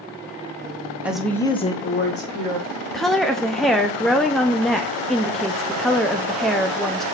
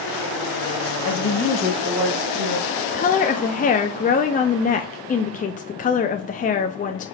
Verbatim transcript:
as we use it towards the color of the hair growing on the neck indicates the color of the hair of one's